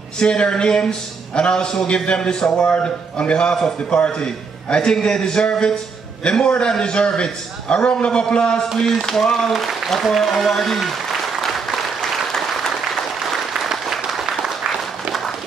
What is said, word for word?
say their names, and also give them this award on behalf of the party. I think they deserve it. They more than deserve it. A round of applause, please, for all of our awardees.